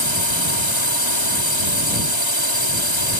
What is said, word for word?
(no speech)